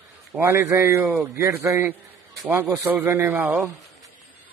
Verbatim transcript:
उहाँले चाहिँ यो गेट चाहिँ उहाँको सौजन्यमा हो